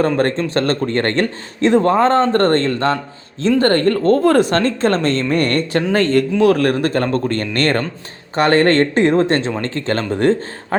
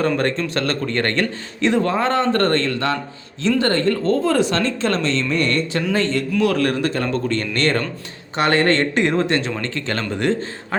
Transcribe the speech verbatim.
வரைக்கும் செல்லக்கூடிய ரயில். இது வாராந்திர ரயில் தான். இந்த ரயில் ஒவ்வொரு சனிக்கிழமையுமே சென்னை எக்மோர்லேருந்து கிளம்பக்கூடிய நேரம் காலையில் எட்டு இருபத்தஞ்சு மணிக்கு கிளம்புது.